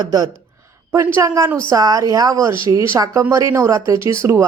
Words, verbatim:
पद्धत. पंचांगानुसार ह्या वर्षी शाकंभरी नवरात्रीची सुरुवात